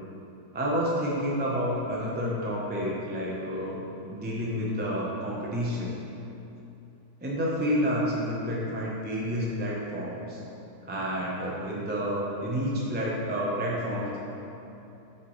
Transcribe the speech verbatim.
I was thinking about another topic like uh, dealing with the competition. In the freelance, you can find various platforms, and uh, in the in each plat uh, platforms